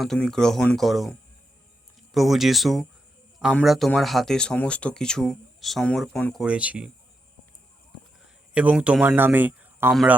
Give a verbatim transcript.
তুমি গ্রহণ করো। প্রভু যিশু, আমরা তোমার হাতে সমস্ত কিছু সমর্পণ করেছি এবং তোমার নামে আমরা